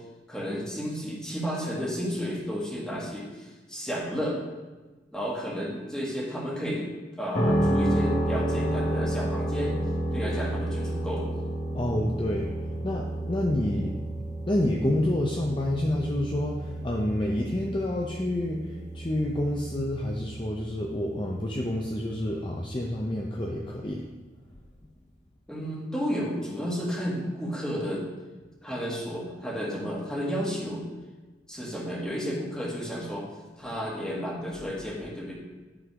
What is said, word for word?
可能薪水七八成的薪水都去拿去享乐，然后可能这些他们可以啊、呃、租一些比较简单的小房间，对来讲他们就足够了。哦，对，那那你那你工作上班现在就是说，嗯，每一天都要去去公司，还是说就是我嗯不去公司，就是啊、呃、线上面课也可以？嗯，都有，主要是看顾客的他的所他的怎么他的要求是什么样。有一些顾客就想说，他也懒得出来见面，对不对？